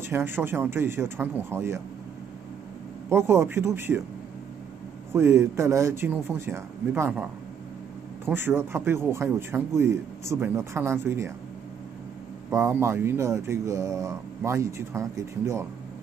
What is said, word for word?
前烧像这些传统行业，包括 P to P 会带来金融风险，没办法。同时，它背后还有权贵资本的贪婪嘴脸，把马云的这个蚂蚁集团给停掉了。